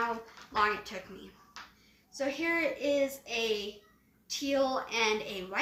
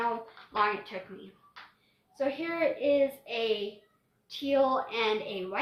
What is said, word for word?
how long it took me. So here is a teal and a white.